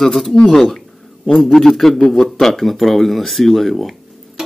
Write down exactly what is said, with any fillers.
Этот угол, он будет как бы вот так направлена сила его.